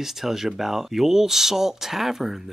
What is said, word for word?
This tells you about the Old Salt Tavern.